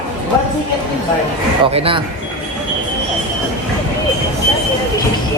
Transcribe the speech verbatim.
Okay na.